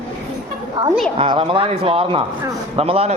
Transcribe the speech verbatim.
Ramadan is വാർന്ന Ramadan